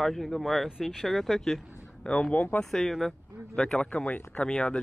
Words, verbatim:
A imagem do mar assim chega até aqui. É um bom passeio, né? Uhum. Daquela caminhada